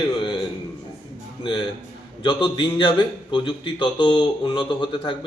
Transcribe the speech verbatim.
যত দিন যাবে প্রযুক্তি তত উন্নত হতে থাকবে।